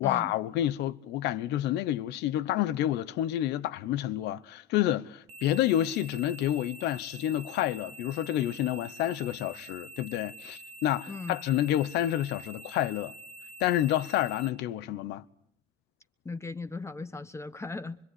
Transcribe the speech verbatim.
哇，嗯我跟你说，我感觉就是那个游戏，就当时给我的冲击力要大什么程度啊？就是别的游戏只能给我一段时间的快乐，比如说这个游戏能玩三十个小时，对不对？那它嗯，只能给我三十个小时的快乐，但是你知道塞尔达能给我什么吗？能给你多少个小时的快乐？